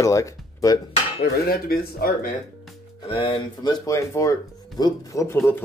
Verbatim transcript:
like, but whatever, it didn't have to be. This is art, man. And then from this point forward, whoop, whoop, whoop,